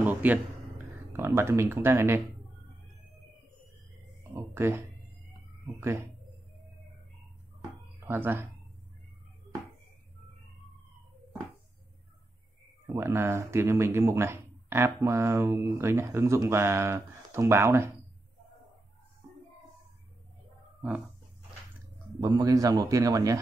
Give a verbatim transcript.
đầu tiên các bạn bật cho mình công tắc này lên. Ok, ok, thoát ra. Các bạn là tìm cho mình cái mục này, app ấy này, ứng dụng và thông báo này. Đó. Bấm vào cái dòng đầu tiên các bạn nhé.